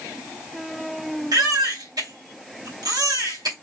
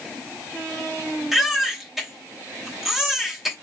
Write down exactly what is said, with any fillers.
(no speech)